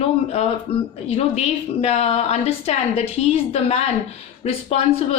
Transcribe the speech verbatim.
know, uh, you know, they uh, understand that he is the man responsible